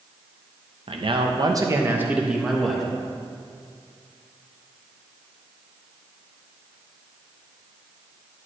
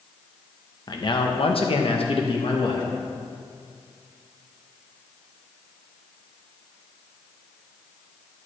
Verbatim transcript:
I now once again ask you to be my wife.